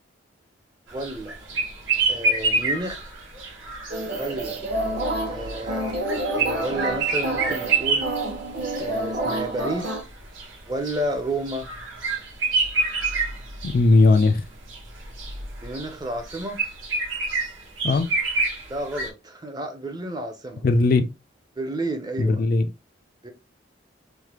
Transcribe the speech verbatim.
ولا ميونخ ولا ولا مثلا ممكن نقول باريس ولا روما؟ ميونخ. ميونخ العاصمة؟ اه لا غلط. برلين العاصمة. برلين. برلين ايوه برلين.